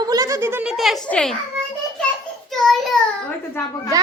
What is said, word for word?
বলে তো দিদা নিতে আসছে।